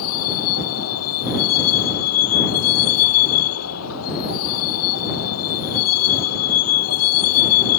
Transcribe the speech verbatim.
(no speech)